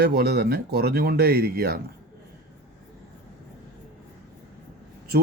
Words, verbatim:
അതേപോലെ തന്നെ കുറഞ്ഞുകൊണ്ടേയിരിക്കുകയാണ്.